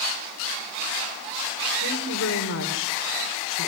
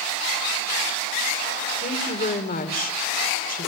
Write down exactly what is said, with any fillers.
Thank you very much.